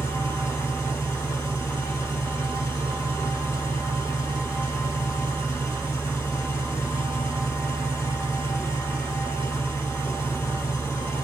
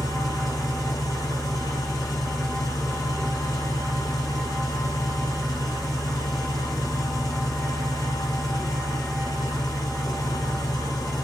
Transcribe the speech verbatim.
(no speech)